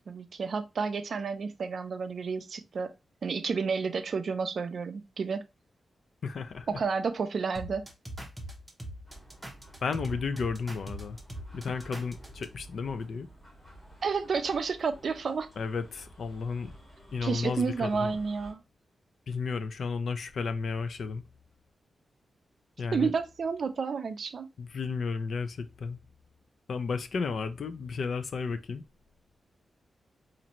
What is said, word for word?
Tabii ki. Hatta geçenlerde Instagram'da böyle bir Reels çıktı. Hani iki bin ellide çocuğuma söylüyorum gibi. O kadar da popülerdi. Ben o videoyu gördüm bu arada. Bir tane kadın çekmişti değil mi o videoyu? Evet, böyle çamaşır katlıyor falan. Evet, Allah'ın inanılmaz bir Keşfetimiz de kadın. aynı ya. Bilmiyorum, şu an ondan şüphelenmeye başladım. Yani Simülasyon hata verdi şu an. bilmiyorum gerçekten. Tamam, başka ne vardı? Bir şeyler say bakayım.